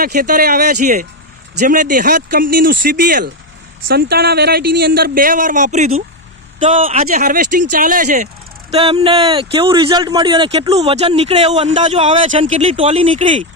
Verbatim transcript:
ખેતરે આવ્યા છીએ જેમણે દેહાત કંપનીનું સીબીએલ સંતાણા વેરાયટીની અંદર બે વાર વાપર્યું હતું. તો આજે હાર્વેસ્ટિંગ ચાલે છે તો એમને કેવું રિઝલ્ટ મળ્યું અને કેટલું વજન નીકળે એવું અંદાજો આવે છે અને કેટલી ટોલી નીકળી